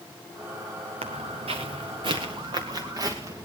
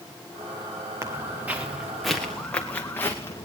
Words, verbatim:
(no speech)